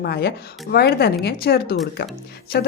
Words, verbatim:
മായ വഴുതനങ്ങ ചേർത്ത് കൊടുക്കാം.